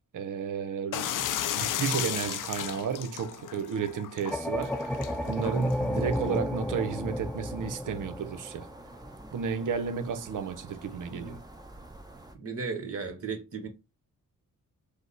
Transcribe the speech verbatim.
Eee, birçok enerji kaynağı var, birçok, eee, üretim tesisi var. Bunların direkt olarak NATO'ya hizmet etmesini istemiyordur Rusya. Bunu engellemek asıl amacıdır gibime geliyor. Bir de ya direkt dibin